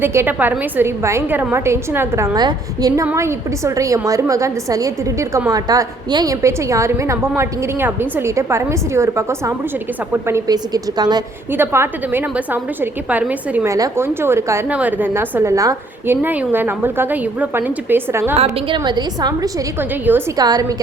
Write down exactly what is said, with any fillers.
இதை கேட்ட பரமேஸ்வரி பயங்கரமாக டென்ஷன் ஆகுறாங்க. என்னம்மா இப்படி சொல்கிற, என் மருமக அந்த சளியை திருடி இருக்க மாட்டா, ஏன் என் பேச்சை யாருமே நம்ப மாட்டேங்கிறீங்க அப்படின்னு சொல்லிட்டு பரமேஸ்வரி ஒரு பக்கம் சாமுண்டீஸ்வரிக்கு சப்போர்ட் பண்ணி பேசிக்கிட்டு இருக்காங்க. இதை பார்த்ததுமே நம்ம சாமுண்டீஸ்வரிக்கு பரமேஸ்வரி மேலே கொஞ்சம் ஒரு கருணை வருதுன்னு தான் சொல்லலாம். என்ன இவங்க நம்மளுக்காக இவ்வளோ பணிஞ்சு பேசுகிறாங்க அப்படிங்கிற மாதிரி சாமுண்டீஸ்வரி கொஞ்சம் யோசிக்க ஆரம்பிக்க